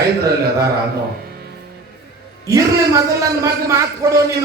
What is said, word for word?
ಐದರಲ್ಲಿ ಅದಾರ ಅನ್ನೋ ಇರ್ಲಿ ಮೊದಲು ನನ್ನ ಮಗ ಮಾತು ಕೊಡೋ ನೀನು